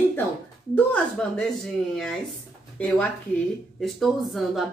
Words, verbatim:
Então, duas bandejinhas, eu aqui estou usando a